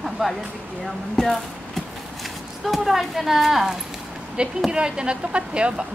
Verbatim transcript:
방법 알려드릴게요. 먼저 수동으로 할 때나 랩핑기로 할 때나 똑같아요.